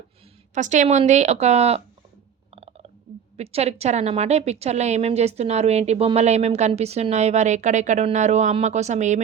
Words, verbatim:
First ఏముంది, ఒక picture ఇచ్చారన్నమాట. ఈ పిక్చర్లో ఏమేమి చేస్తున్నారు ఏంటి, బొమ్మలో ఏమేమి కనిపిస్తున్నాయి, వారు ఎక్కడెక్కడ ఉన్నారు, అమ్మ కోసం ఏమేమి